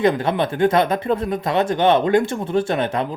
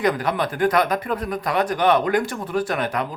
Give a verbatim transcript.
합니다. 간마한테 너 다 나 필요 없어. 너 다 가져가. 원래 영 점 구 들어왔잖아요. 다